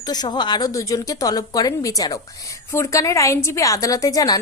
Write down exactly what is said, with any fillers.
সহ আরও দুজনকে তলব করেন বিচারক। ফুরকানের আইনজীবী আদালতে জানান,